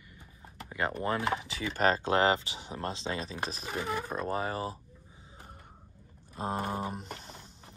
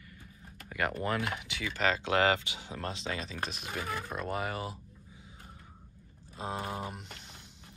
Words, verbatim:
I got one two pack left. The Mustang, I think this has been here for a while. Um,